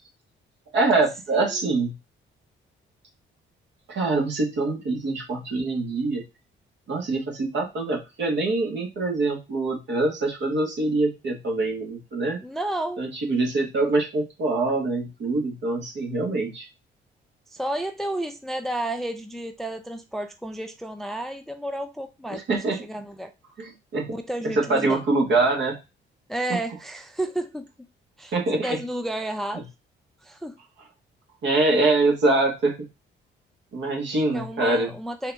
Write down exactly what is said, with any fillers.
É, assim, cara, você ter um teletransporte hoje em dia, nossa, iria facilitar tanto, né? Porque nem, nem, por exemplo, essas coisas você iria ter também muito, né? Não. Então, tipo, de ser algo mais pontual, né, e tudo. Então, assim, realmente. Só ia ter o risco, né, da rede de teletransporte congestionar e demorar um pouco mais pra você chegar no lugar. Muita Aí gente você estaria em usando. outro lugar, né? É, se desse no lugar errado. É, é, exato. É Imagina, uma, cara. uma